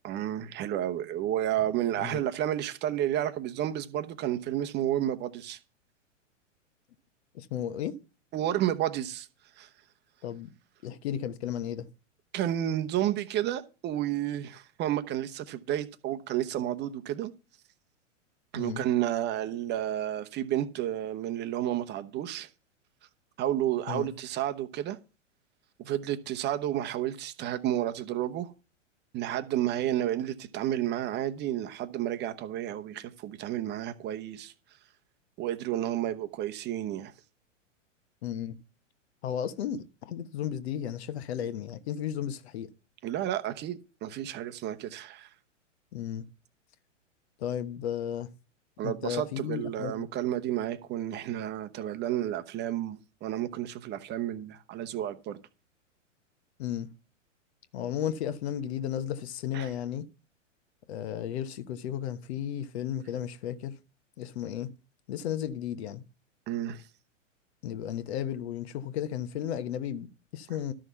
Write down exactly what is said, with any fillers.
امم حلو قوي. ومن احلى الافلام اللي شفتها اللي ليها علاقه بالزومبيز برضو كان فيلم اسمه ورم بوديز. اسمه ايه؟ ورم بوديز. طب احكي لي، كان بيتكلم عن ايه ده؟ كان زومبي كده، وهما كان لسه في بدايه، او كان لسه معدود وكده. امم. وكان آه، ال- في بنت آه، من اللي هما ما تعدوش، حاولوا حاولت اه. تساعده كده، وفضلت تساعده وما حاولتش تهاجمه ولا تضربه، لحد ما هي إن قدرت تتعامل معاه عادي، لحد ما رجع طبيعي وبيخف وبيتعامل معاها كويس، وقدروا إن هما يبقوا كويسين يعني. امم. هو اصلا حته الزومبيز دي انا شايفها خيال علمي، يعني اكيد مفيش زومبيز في الحقيقه. لا لا، أكيد مفيش حاجة اسمها كده. امم. طيب آه، أنا انت اتبسطت في افلام. بالمكالمة دي معاك، وإن إحنا تبادلنا الأفلام، وأنا ممكن أشوف الأفلام اللي على ذوقك برضو. امم. هو عموما في افلام جديده نازله في السينما يعني. آه غير سيكو سيكو كان في فيلم كده مش فاكر اسمه ايه، لسه نازل جديد يعني. مم. نبقى نتقابل ونشوفه كده، كان فيلم اجنبي اسمه